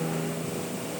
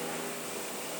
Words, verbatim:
(no speech)